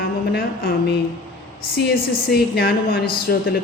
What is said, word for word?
నామమున ఆమేన్. సిఎస్ఎస్సి జ్ఞానవాణి శ్రోతలకు